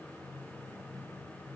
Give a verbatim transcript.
(no speech)